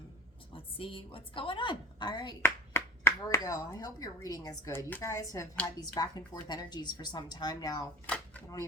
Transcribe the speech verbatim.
So let's see what's going on. All right, here we go. I hope your reading is good. You guys have had these back and forth energies for some time now. I don't